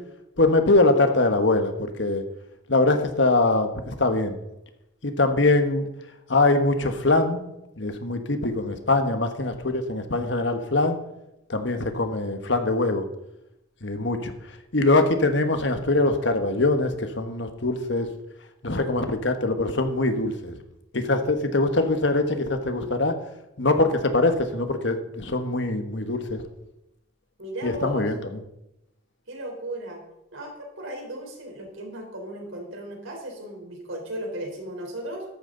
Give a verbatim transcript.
pues me pido la tarta de la abuela, porque la verdad es que está, está bien. Y también hay mucho flan, es muy típico en España, más que en Asturias, en España en general flan, también se come flan de huevo, eh, mucho. Y luego aquí tenemos en Asturias los carballones, que son unos dulces, no sé cómo explicártelo, pero son muy dulces. Quizás te, si te gusta el dulce de leche, quizás te gustará, no porque se parezca, sino porque son muy, muy dulces. Mirá, y están muy bien también. Qué locura. No, acá por ahí dulce, lo que es más común encontrar en una casa es un bizcochuelo que le decimos nosotros,